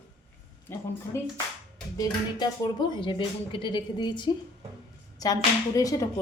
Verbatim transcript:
এখন খালি বেগুনিটা করবো। এই যে বেগুন কেটে রেখে দিয়েছি, চান টান করে এসে এটা